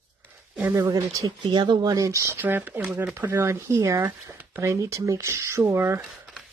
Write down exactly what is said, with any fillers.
And then we're going to take the other one inch strip and we're going to put it on here. But I need to make sure